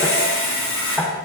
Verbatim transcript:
(no speech)